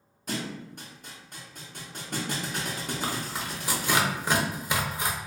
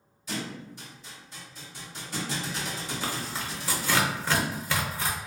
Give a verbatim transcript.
(no speech)